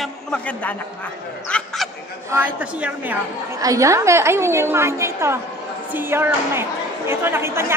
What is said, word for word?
Maganda anak na. Oh, ito si Yorme. Oh. Ayan, may, ay, oh. Yung mahal niya ito, si Yorme. Ito, nakita niya